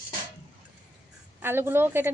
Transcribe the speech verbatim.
আলুগুলোও কেটে